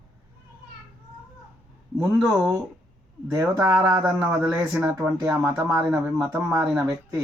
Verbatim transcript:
ముందు దేవతారాధన వదిలేసినటువంటి ఆ మతం మారిన మతం మారిన వ్యక్తి